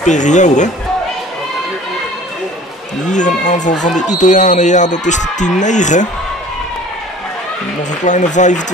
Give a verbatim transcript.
periode. Hier een aanval van de Italianen. Ja, dat is de tien negen. Nog een kleine vijfentwintig.